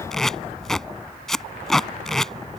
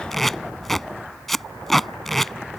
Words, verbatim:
(no speech)